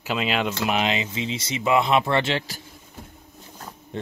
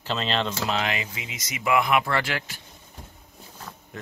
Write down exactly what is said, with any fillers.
coming out of my V D C Baja project.